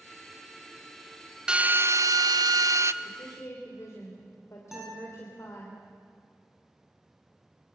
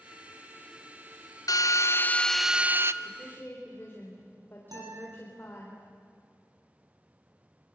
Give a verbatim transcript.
The fifty-eighth Division, but till the merchant buy.